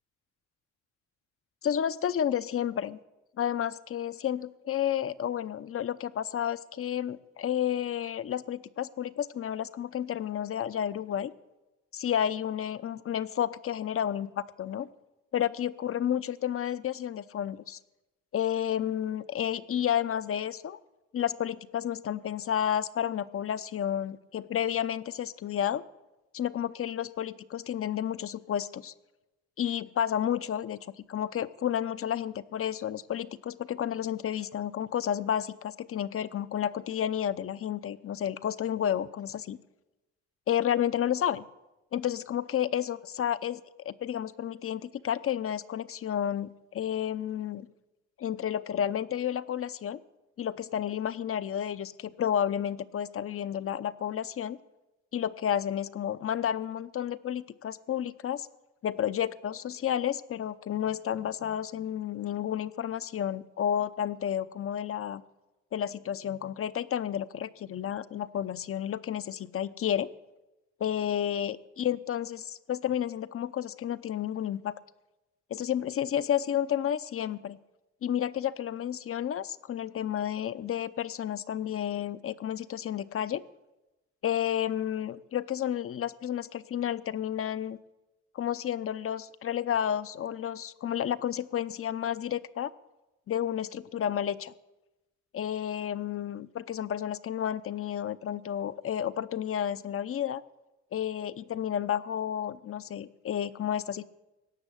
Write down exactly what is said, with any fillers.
Esta es una situación de siempre. Además que siento que, o bueno, lo, lo que ha pasado es que eh, las políticas públicas, tú me hablas como que en términos de allá de Uruguay, sí hay un, eh, un, un enfoque que ha generado un impacto, ¿no? Pero aquí ocurre mucho el tema de desviación de fondos. Em, eh, y además de eso, las políticas no están pensadas para una población que previamente se ha estudiado, sino como que los políticos tienden de muchos supuestos. Y pasa mucho, de hecho aquí como que funan mucho a la gente por eso, a los políticos, porque cuando los entrevistan con cosas básicas que tienen que ver como con la cotidianidad de la gente, no sé, el costo de un huevo, cosas así, eh, realmente no lo saben. Entonces como que eso sa- es, eh, digamos, permite identificar que hay una desconexión em, entre lo que realmente vive la población y lo que está en el imaginario de ellos, que probablemente puede estar viviendo la, la población, y lo que hacen es como mandar un montón de políticas públicas, de proyectos sociales, pero que no están basados en ninguna información o tanteo como de la, de la situación concreta y también de lo que requiere la, la población y lo que necesita y quiere. Eh, y entonces, pues terminan siendo como cosas que no tienen ningún impacto. Esto siempre, sí, sí, sí ha sido un tema de siempre. Y mira que ya que lo mencionas, con el tema de, de personas también eh, como en situación de calle, em, creo que son las personas que al final terminan como siendo los relegados o los, como la, la consecuencia más directa de una estructura mal hecha. Em, porque son personas que no han tenido de pronto eh, oportunidades en la vida eh, y terminan bajo, no sé, eh, como esta situación